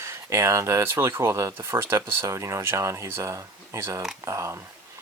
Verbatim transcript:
and uh, it's really cool. The the first episode, you know, John, he's a he's a um,